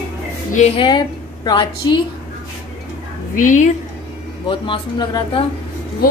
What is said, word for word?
ये है प्राची वीर, बहुत मासूम लग रहा था वो।